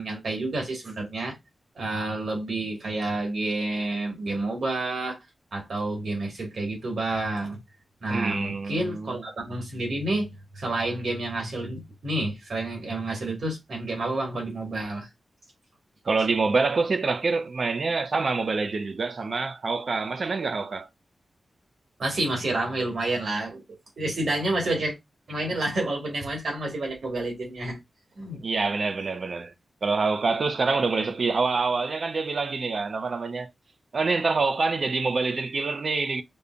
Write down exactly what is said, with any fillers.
nyantai juga sih sebenarnya, eee, lebih kayak game game MOBA atau game action kayak gitu, Bang. Nah, mungkin kalau Mmm. Abang sendiri nih, selain game yang ngasilin nih, selain yang ngasilin itu main game apa, Bang, kalau di mobile? Kalau di mobile aku sih terakhir mainnya sama Mobile Legends juga sama HOK. Masih main nggak HOK? Masih masih ramai lumayan lah. Ya setidaknya masih banyak mainin lah walaupun yang main sekarang masih banyak Mobile Legends-nya. Iya, benar benar benar. Kalau HOK tuh sekarang udah mulai sepi. Awal-awalnya kan dia bilang gini kan, apa namanya, "Oh, nih entar HOK nih jadi Mobile Legends killer nih, ini